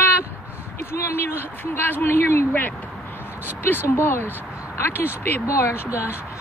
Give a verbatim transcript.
If you want me to, if you guys want to hear me rap, spit some bars. I can spit bars, you guys.